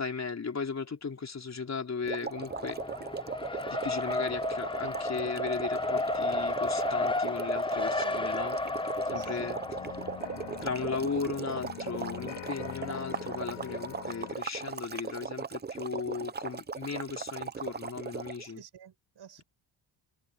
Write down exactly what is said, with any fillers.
Stai meglio, poi soprattutto in questa società dove comunque è difficile magari anche anche avere dei rapporti costanti con le altre persone, no, sempre tra un lavoro e un altro, un impegno e un altro, poi alla fine comunque crescendo ti ritrovi sempre più con meno persone intorno, no, meno amici. Sì, sì, ass